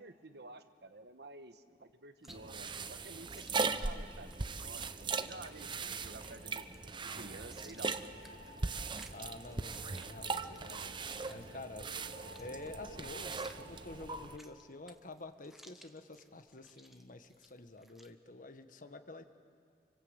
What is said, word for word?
divertido, eu acho, cara. Era mais, mais divertido. Só que a gente sempre fala, cara. Jogar perto de criança aí da Ah, não, não, não. Caralho. É assim, eu, quando eu tô jogando um jogo assim, eu acabo até esquecendo essas partes assim mais sexualizadas, né? Então a gente só vai pela